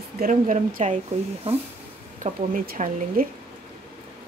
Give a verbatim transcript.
गरम गरम चाय को ही हम कपों में छान लेंगे।